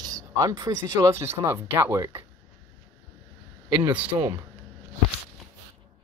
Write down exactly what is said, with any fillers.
I'm pretty sure that's just come out of Gatwick. In the storm.